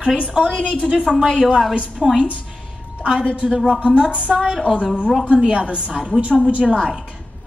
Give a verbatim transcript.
Chris, all you need to do from where you are is point either to the rock on that side or the rock on the other side. Which one would you like?